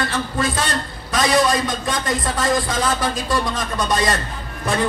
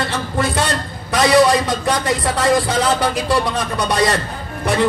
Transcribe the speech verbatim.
ang pulitan, tayo ay magkakaisa tayo sa laban nito mga kababayan.